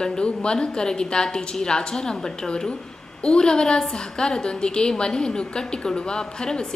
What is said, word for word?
ಕಂಡು ಮನಕರಗಿದ್ದ ಟಿಜಿ ರಾಜಾರಾಮ್ ಭಟ್ ರವರು ಊರವರ ಸಹಕಾರದೊಂದಿಗೆ ಮನೆಯನ್ನು ಕಟ್ಟಿಕೊಡುವ ಭರವಸೆ